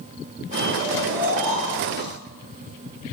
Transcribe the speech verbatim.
(no speech)